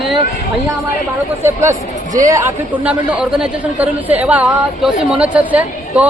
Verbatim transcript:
અહીંયા અમારે બાળકો છે પ્લસ જે આખી ટુર્નામેન્ટનું ઓર્ગેનાઇઝેશન કરેલું છે એવા જોશી મોનોજ સર છે. તો